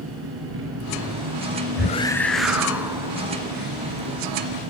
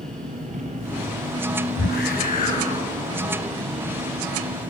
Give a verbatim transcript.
(no speech)